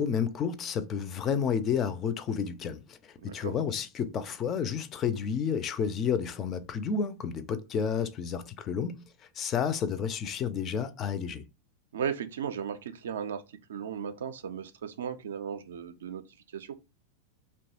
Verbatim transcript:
même courte, ça peut vraiment aider à retrouver du calme. Mais tu vas voir aussi que parfois, juste réduire et choisir des formats plus doux, hein, comme des podcasts ou des articles longs, ça, ça devrait suffire déjà à alléger. Ouais, effectivement, j'ai remarqué que lire un article long le matin, ça me stresse moins qu'une avalanche de, de notifications.